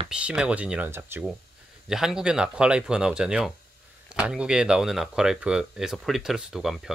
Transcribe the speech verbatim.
피씨매거진이라는 잡지고, 이제 한국에는 아쿠아라이프가 나오잖아요. 한국에 나오는 아쿠아라이프에서 폴립테라스 도감 편,